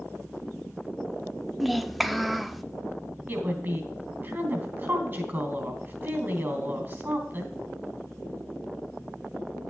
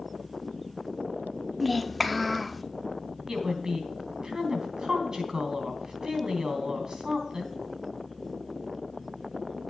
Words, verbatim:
Lecker. It would be kind of conjugal or filial or something.